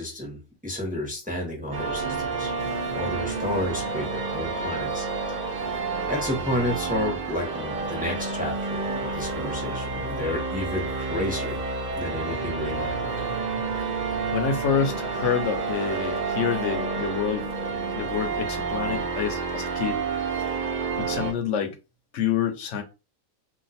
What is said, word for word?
system is understanding other systems, other stars with other planets. Exoplanets are like the next chapter of this conversation. They're even crazier than anything we know. When I first heard of the hear the the word the word exoplanet as, as a kid, it sounded like pure sci-